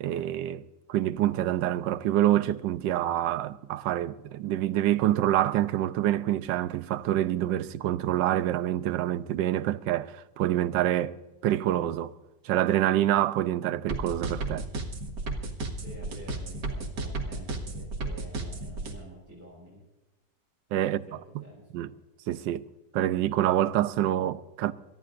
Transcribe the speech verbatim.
e quindi punti ad andare ancora più veloce, punti a, a fare, devi, devi controllarti anche molto bene, quindi c'è anche il fattore di doversi controllare veramente, veramente bene perché può diventare pericoloso, cioè l'adrenalina può diventare pericolosa per te. Vero, vero, tutti uomini. E, e- Cioè, Mm, sì, sì, perché ti dico, una volta sono caduto.